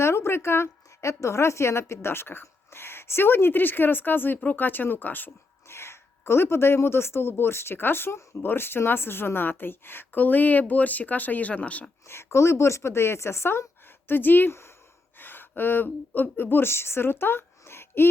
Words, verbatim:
Рубрика «Етнографія на піддашках». Сьогодні трішки розказую про качану кашу. Коли подаємо до столу борщ і кашу, борщ у нас жонатий. Коли борщ і каша – їжа наша. Коли борщ подається сам, тоді е, борщ – сирота.